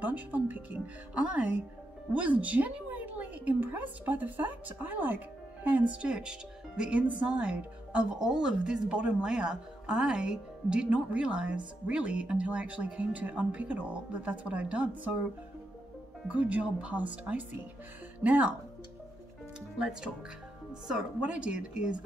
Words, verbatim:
bunch of unpicking. I was genuinely impressed by the fact I like hand stitched the inside of all of this bottom layer. I did not realize really until I actually came to unpick it all that that's what I'd done. So good job, past Icy. Now let's talk. So what I did is